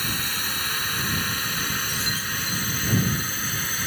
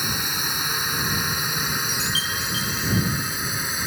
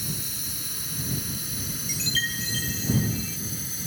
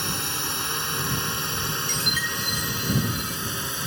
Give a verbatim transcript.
(no speech)